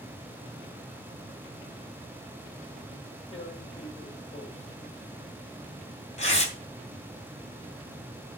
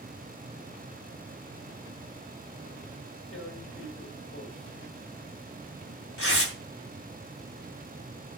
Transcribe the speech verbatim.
(no speech)